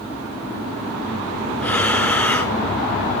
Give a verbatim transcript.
(no speech)